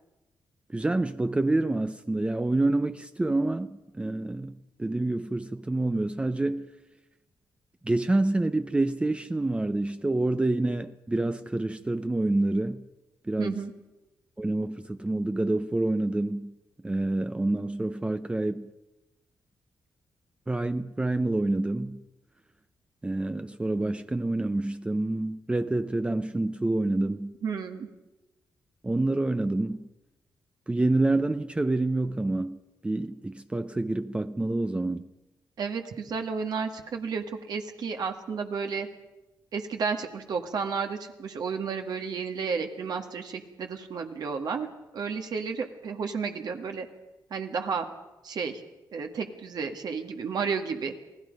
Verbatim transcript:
Güzelmiş, bakabilirim aslında. Ya oyun oynamak istiyorum ama e, dediğim gibi fırsatım olmuyor. Sadece geçen sene bir PlayStation'ım vardı işte. Orada yine biraz karıştırdım oyunları. Hı Biraz hı. oynama fırsatım oldu. God of War oynadım. E, ondan sonra Far Cry Prime, Primal oynadım. E, sonra başka ne oynamıştım? Red Dead Redemption iki oynadım. Hmm. Onları oynadım. Bu yenilerden hiç haberim yok ama. Bir Xbox'a girip bakmalı o zaman. Evet, güzel oyunlar çıkabiliyor. Çok eski aslında, böyle eskiden çıkmış, doksanlarda çıkmış oyunları böyle yenileyerek remaster şeklinde de sunabiliyorlar. Öyle şeyleri pe- hoşuma gidiyor. Böyle hani daha şey, e, tek düze şey gibi, Mario gibi.